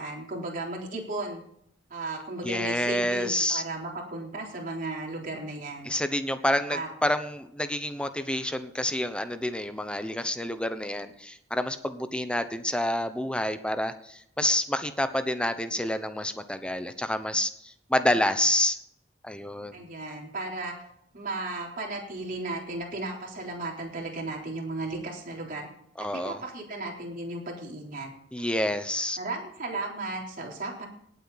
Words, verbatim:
An kumbaga mag-ipon, ah, kumbaga nag-saving Yes. para makapunta sa mga lugar na 'yan. Isa din 'yung parang nag Ah parang nagiging motivation kasi 'yung ano din, eh, 'yung mga likas na lugar na 'yan, para mas pagbutihin natin sa buhay, para mas makita pa din natin sila ng mas matagal at saka mas madalas, ayun. Ayan, para mapanatili natin na pinapasalamatan talaga natin 'yung mga likas na lugar at Oo. pinapakita natin din 'yung pag-iingat. Yes. Maraming salamat sa usapan.